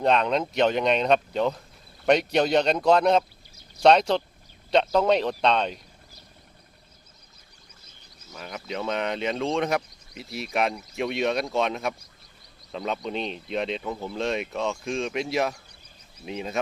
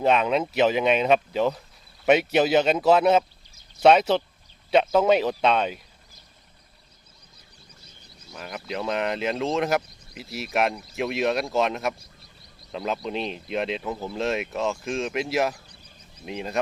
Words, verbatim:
อ่างนั้นเกี่ยวยังไงนะครับเดี๋ยวไปเกี่ยวเหยื่อกันก่อนนะครับสายสดจะต้องไม่อดตายมาครับเดี๋ยวมาเรียนรู้นะครับวิธีการเกี่ยวเหยื่อกันก่อนนะครับสำหรับวันนี้เหยื่อเด็ดของผมเลยก็คือเป็นเหยื่อนี่นะครับ